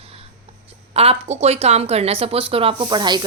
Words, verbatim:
आपको कोई काम करना है, सपोज़ करो आपको पढ़ाई